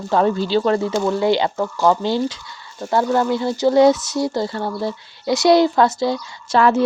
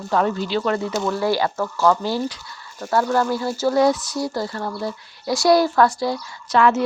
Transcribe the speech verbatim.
তো আমি ভিডিও করে দিতে বললেই এত কমেন্ট। তো তারপরে আমি এখানে চলে এসেছি। তো এখানে আমাদের এসেই ফার্স্টে চা দিয়ে